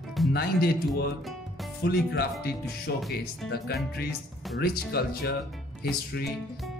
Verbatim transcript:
nine-day tour fully crafted to showcase the country's rich culture, history